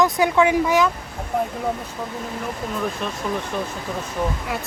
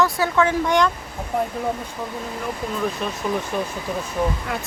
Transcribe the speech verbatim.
Sell করেন ভাইয়া? এগুলো আমরা সর্বনিম্ন পনেরোশো, ষোলোশো, সতেরোশো। আচ্ছা